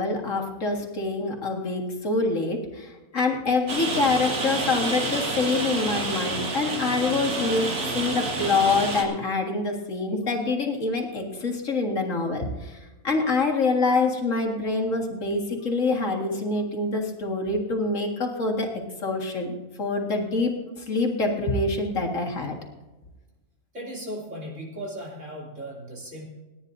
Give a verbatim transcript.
After staying awake so late, and every character sounded the same in my mind, and I was mixing the plot and adding the scenes that didn't even existed in the novel. And I realized my brain was basically hallucinating the story to make up for the exhaustion, for the deep sleep deprivation that I had. That is so funny because I have done the same